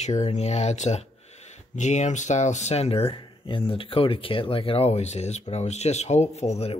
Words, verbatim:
And yeah, it's a G M style sender in the Dakota kit like it always is, but I was just hopeful that it